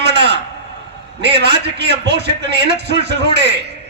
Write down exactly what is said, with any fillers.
నీ రాజకీయ భవిష్యత్తుని వెనక్కి చూసి చూడే